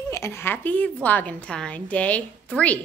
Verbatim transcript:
And happy Vlogentine, day three.